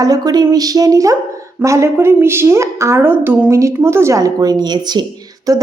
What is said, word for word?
ভালো করে মিশিয়ে নিলাম। ভালো করে মিশিয়ে আরও দু মিনিট মতো জাল করে নিয়েছি। তো